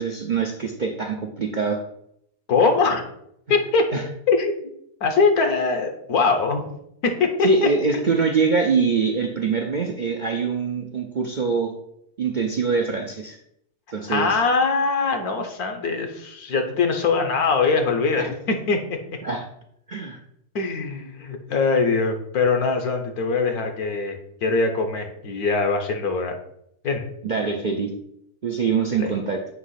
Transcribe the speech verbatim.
Eso no es que esté tan complicado. ¿Cómo? Así está. ¡Wow! Sí, es que uno llega y el primer mes eh, hay un, un curso intensivo de francés. Entonces, Ah, no, Sanders. Ya te tienes eso ganado, viejo, olvídate. ah, Ay, Dios. Pero nada, Santi, te voy a dejar que quiero ir a comer y ya va siendo hora. Bien, dale, feliz. Entonces seguimos en dale. contacto.